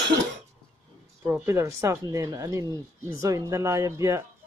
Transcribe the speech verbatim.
propeller saf nen anin join na la ya bia